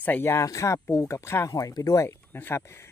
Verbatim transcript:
ใส่ยาฆ่าปูกับฆ่าหอยไปด้วยนะครับ